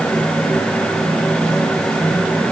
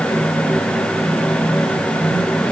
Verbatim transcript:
(no speech)